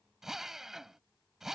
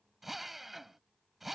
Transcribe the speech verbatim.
(no speech)